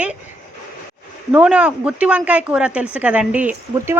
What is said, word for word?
నూనె గుత్తి వంకాయ కూర తెలుసు కదండి. గుత్తి